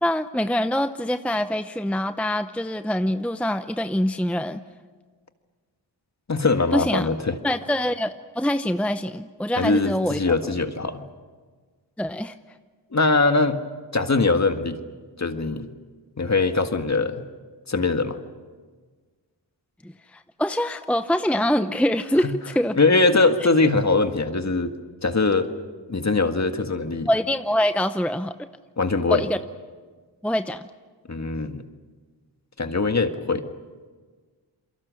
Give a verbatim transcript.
不然每个人都直接飞来飞去，然后大家就是可能你路上一堆隐形人，那真的蛮不行啊。麻烦的，对，对，这有不太行，不太行。我觉得还是只还是有我一个。自己有自己有就好了。对，那那假设你有这个能力，就是你你会告诉你的身边的人吗？我觉得我发现你好像很 care 这个，没有，因为这这是一个很好的问题啊，就是假设你真的有这个特殊能力，我一定不会告诉任何人，完全不会。我一个人不会讲。嗯，感觉我应该也不会。